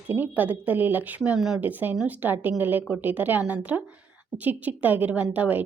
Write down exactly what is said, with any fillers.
ಇದ್ದೀನಿ. ಪದಕದಲ್ಲಿ ಲಕ್ಷ್ಮಿ ಅನ್ನೋ ಡಿಸೈನು ಸ್ಟಾರ್ಟಿಂಗಲ್ಲೇ ಕೊಟ್ಟಿದ್ದಾರೆ. ಆನಂತರ ಚಿಕ್ಕ ಚಿಕ್ಕದಾಗಿರುವಂಥ ವೈಟ್